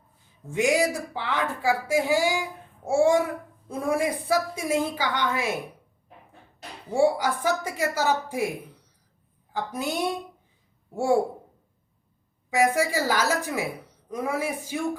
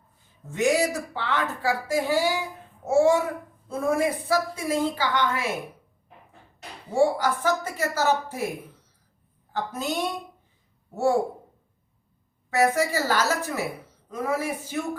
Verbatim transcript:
वेद पाठ करते हैं और उन्होंने सत्य नहीं कहा है, वो असत्य के तरफ थे। अपनी वो पैसे के लालच में उन्होंने शिव